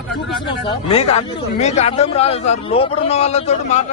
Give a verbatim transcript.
మీకు మీకు అర్థం రాలేదు సార్, లోపల ఉన్న వాళ్ళతో మాట్లాడు.